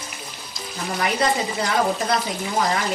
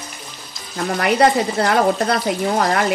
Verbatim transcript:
நம்ம மைதா சேர்த்துக்கிறதுனால ஒட்ட தான் செய்யும், அதனால்